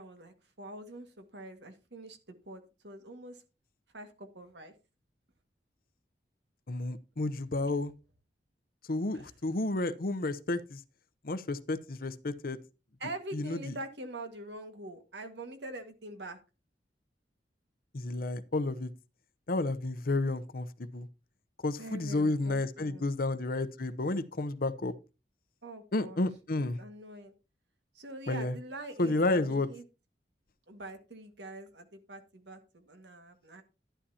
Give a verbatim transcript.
I was like four. I was even surprised. I finished the pot. It was almost five cup of rice. Omo, Mojubao. To who to who re, whom respect is much respect is respected. The- you know Everything the later came out the wrong hole. I vomited everything back. is a lie. All of it. That would have been very uncomfortable. Cause food Very, is very always nice when it goes uncomfortable. down the right way, but when it comes back up, Oh mm mm gosh, it was mm. annoying. So My yeah, the lie. lie So the is lie is I've what? hit by three guys at a party back to nah, nah,